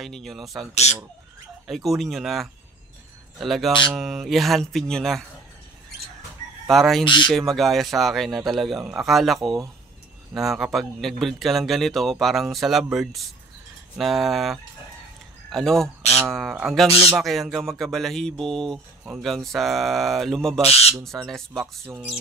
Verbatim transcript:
ninyo ng Santunor ay kunin nyo na. Talagang i-handpin nyo na. Para hindi kayo magaya sa akin na talagang akala ko na kapag nag-breed ka lang ganito, parang sa lovebirds na ano, uh, hanggang lumaki, hanggang magkabalahibo, hanggang sa lumabas dun sa nest box yung